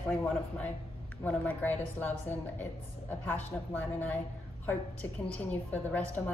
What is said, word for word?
definitely one of my one of my greatest loves, and it's a passion of mine, and I hope to continue for the rest of my